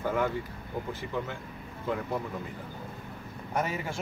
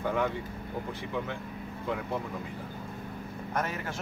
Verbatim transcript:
θα λάβει, όπως είπαμε, τον επόμενο μήνα. Άρα οι εργαζόμενοι